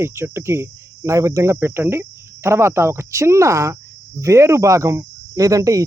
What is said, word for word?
ఈ చెట్టుకి నైవేద్యంగా పెట్టండి. తర్వాత ఒక చిన్న వేరు భాగం లేదంటే ఈ